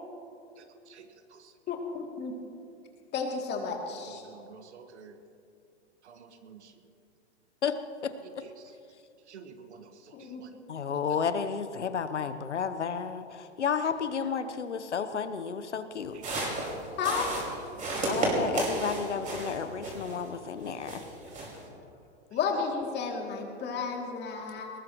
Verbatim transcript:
Thank you so much. Okay. How much money she Oh, what did you say about my brother? Y'all, Happy Gilmore two was so funny. It was so cute. Huh? Everybody that was in the original one was in there. What did you say about my brother?